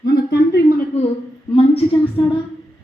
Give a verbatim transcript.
మన తండ్రి మనకు మంచి చేస్తాడా?